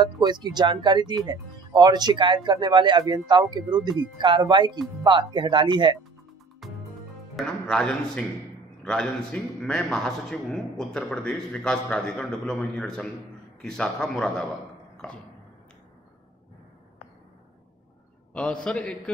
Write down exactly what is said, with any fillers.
को इसकी जानकारी दी है और शिकायत करने वाले अभियंताओं के विरुद्ध ही कार्रवाई की बात कह डाली है। राजन सिंह राजन सिंह मैं महासचिव हूँ उत्तर प्रदेश विकास प्राधिकरण डिप्लोमा इंजीनियर संघ की शाखा मुरादाबाद का। आ, सर एक